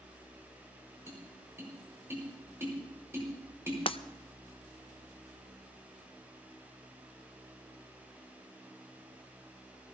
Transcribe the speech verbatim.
(no speech)